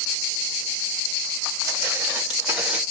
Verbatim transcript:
(no speech)